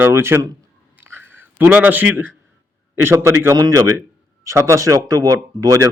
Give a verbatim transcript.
রয়েছেন। তুলা রাশির এ সপ্তাহটি কেমন যাবে? সাতাশে অক্টোবর দু হাজার